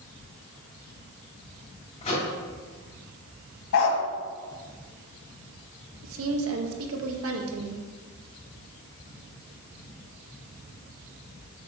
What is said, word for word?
Seems unspeakably funny to me.